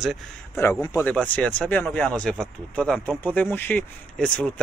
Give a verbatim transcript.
però con un po' di pazienza piano piano si fa tutto, tanto non potremo uscire e sfruttare